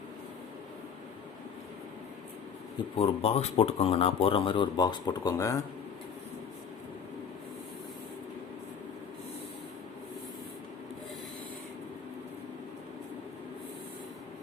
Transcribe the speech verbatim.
இப்போ ஒரு பாக்ஸ் போட்டுக்கோங்க, நான் போடுற மாதிரி ஒரு பாக்ஸ் போட்டுக்கோங்க.